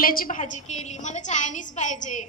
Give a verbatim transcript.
ची भाजी केली, मला चायनीज पाहिजे.